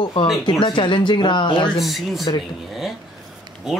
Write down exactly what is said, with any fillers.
कितना चैलेंजिंग रहा? Bold scenes नहीं है,